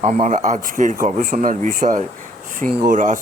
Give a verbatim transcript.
আমার আজকের গবেষণার বিষয় সিংহ রাশি।